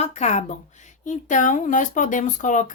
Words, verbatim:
acabam. Então, nós podemos colocar